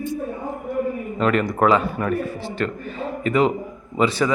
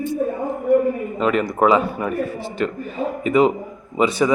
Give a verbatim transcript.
ನೋಡಿ ಒಂದು ಕೊಳ ನೋಡಿ ಎಷ್ಟು ಇದು ವರ್ಷದ